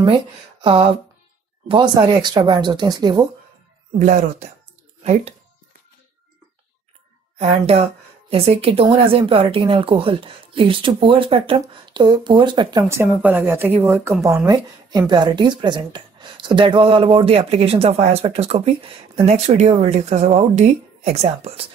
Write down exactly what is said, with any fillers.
में आ, बहुत सारे एक्स्ट्रा बैंड्स होते हैं, इसलिए वो ब्लर होता है, राइट। एंड जैसे ketone as a impurity in alcohol leads to poor spectrum, तो पुअर स्पेक्ट्रम से हमें पता लगता है कि वो एक कंपाउंड में इम्प्योरिटीज प्रेजेंट है। So that was all about the applications of higher spectroscopy. In the next video we will discuss about the examples.